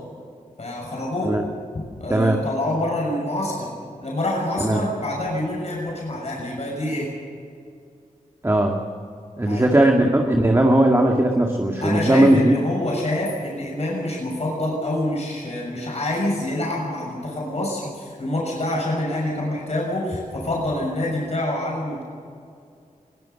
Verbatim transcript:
فخرجوه تمام طلعوه بره المعسكر. لما راح المعسكر بعدها بيومين لعب ماتش مع الاهلي. يبقى دي ايه؟ اه انت شايف يعني ان ان امام هو اللي عمل كده في نفسه مش انا شايف ان هو شاف ان امام مش مفضل او مش مش عايز يلعب مع منتخب مصر الماتش ده عشان الاهلي كان محتاجه، ففضل النادي بتاعه عنه.